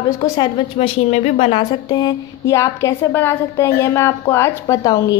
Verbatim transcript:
आप इसको sandwich machine में भी बना सकते हैं। ये आप कैसे बना सकते हैं ये मैं आपको आज बताऊंगी।